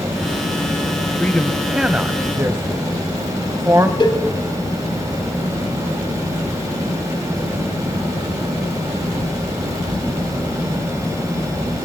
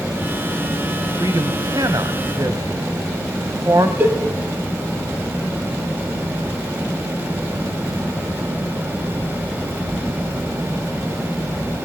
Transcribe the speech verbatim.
Freedom cannot exist for